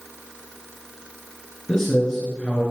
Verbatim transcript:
This is how